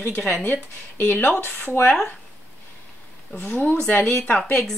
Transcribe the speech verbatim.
gris granit. Et l'autre fois, vous allez tamper exactement